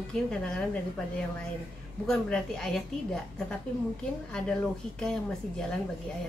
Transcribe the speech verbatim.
Mungkin kadang-kadang daripada yang lain. Bukan berarti ayah tidak, tetapi mungkin ada logika yang masih jalan bagi ayah